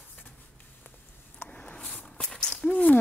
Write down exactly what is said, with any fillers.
Hmm.